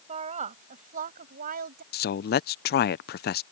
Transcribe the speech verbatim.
far off, a flock of wild... So let's try it, Professor.